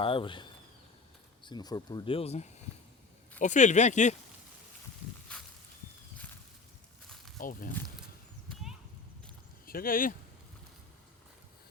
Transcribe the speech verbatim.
árvore, se não for por Deus, né? Ô filho, vem aqui. Olha o vento. Chega aí.